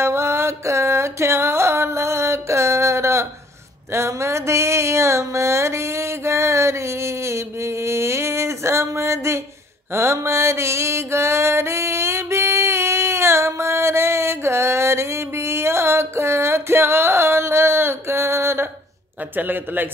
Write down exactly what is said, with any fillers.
का ख्याल करा समधी हमारी गरीबी समधी हमारी गरीबी हमारे गरीबिया का ख्याल करा। अच्छा लगे तो लाइक